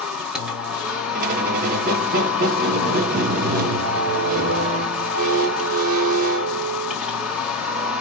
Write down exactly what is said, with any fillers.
(no speech)